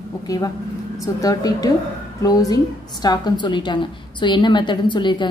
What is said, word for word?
ஓகேவா? So thirty two closing ஸ்டாக்குன்னு சொல்லிட்டாங்க. So என்ன மெத்தடுன்னு சொல்லியிருக்காங்க?